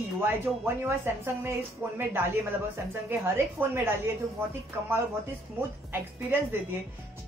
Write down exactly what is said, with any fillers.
UI जो one UI Samsung ने इस फोन में डाली है, मतलब सैमसंग के हर एक फोन में डाली है, जो बहुत ही कमाल, बहुत ही स्मूथ एक्सपीरियंस देती है।